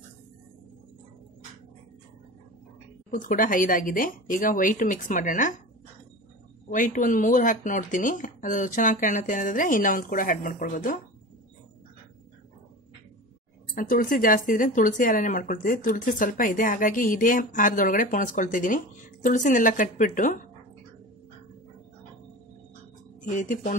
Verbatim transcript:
ಉಪ್ಪು ಕೂಡ ಐದಾಗಿದೆ. ಈಗ ವೈಟ್ ಮಿಕ್ಸ್ ಮಾಡೋಣ. ವೈಟ್ ಒಂದು ಮೂರು ಹಾಕಿ ನೋಡ್ತೀನಿ, ಅದು ಚೆನ್ನಾಗಿ ಕಾಣುತ್ತೆ ಅನ್ನೋದಾದ್ರೆ ಇನ್ನೂ ಒಂದು ಕೂಡ ಆ್ಯಡ್ ಮಾಡ್ಕೊಳ್ಬೋದು. ನಾನು ತುಳಸಿ ಜಾಸ್ತಿ ಇದ್ರೆ ತುಳಸಿ ಹಾರನೇ ಮಾಡ್ಕೊಳ್ತಿದ್ದೆ. ತುಳಸಿ ಸ್ವಲ್ಪ ಇದೆ, ಹಾಗಾಗಿ ಇದೇ ಹಾರದೊಳಗಡೆ ಪೋಣಿಸ್ಕೊಳ್ತಿದ್ದೀನಿ. ತುಳಸಿನೆಲ್ಲ ಕಟ್ಬಿಟ್ಟು ಈ ರೀತಿ ಪೋಣ